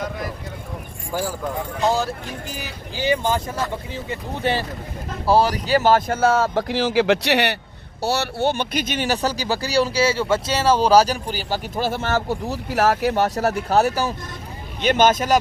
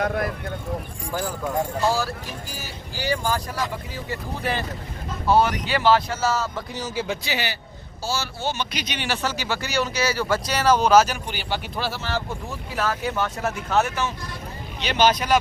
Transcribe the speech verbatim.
और इनकी ये माशाल्लाह बकरियों के दूध हैं और ये माशाल्लाह बकरियों के बच्चे हैं और वो मक्खी चीनी नस्ल की बकरी है, उनके जो बच्चे हैं ना वो राजनपुरी हैं। बाकी थोड़ा सा मैं आपको दूध पिला के माशाल्लाह दिखा देता हूँ। ये माशाल्लाह